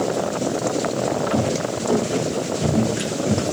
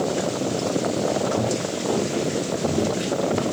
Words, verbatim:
(no speech)